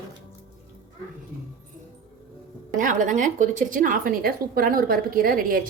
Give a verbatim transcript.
அவ்வளோதாங்க, கொதிச்சிருச்சுன்னு ஆஃப் பண்ணிட்டேன். சூப்பரான ஒரு பருப்பு கீரை ரெடி ஆயிடுச்சு.